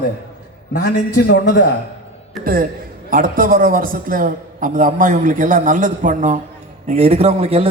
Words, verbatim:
நான் நினச்சின்னு ஒன்று தான் அடுத்த வர வருஷத்தில் அந்த அம்மா இவங்களுக்கு எல்லாம் நல்லது பண்ணோம். நீங்கள் இருக்கிறவங்களுக்கு எல்லாம்